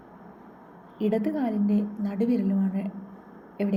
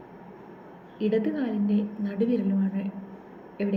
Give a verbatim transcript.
ഇടതുകാലിൻ്റെ നടുവിരലുമാണ് എവിടെ